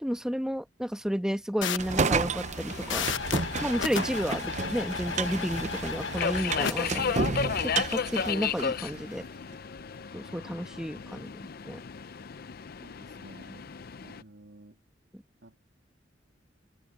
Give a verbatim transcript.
でもそれもなんかそれですごいみんな仲良かったりとか、まあもちろん一部はね全然リビングとかにはこの意味があったので、比較的仲いい感じで、すごい楽しい感じですね。